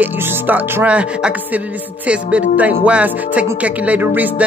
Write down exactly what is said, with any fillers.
You should start trying. I consider this a test, better think wise. Taking calculated risks.